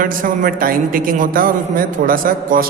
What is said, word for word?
से उनमें time taking होता है और उसमें थोड़ा सा कॉस्ट